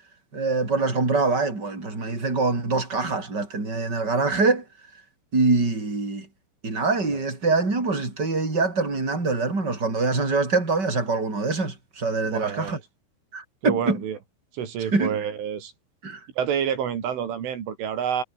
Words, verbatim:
eh, pues las compraba y pues, pues me hice con dos cajas, las tenía ahí en el garaje y, y nada, y este año pues estoy ahí ya terminando de leérmelos. Cuando voy a San Sebastián todavía saco alguno de esos, o sea, de, de las cajas. Qué bueno, tío. Sí, sí, pues ya te iré comentando también, porque ahora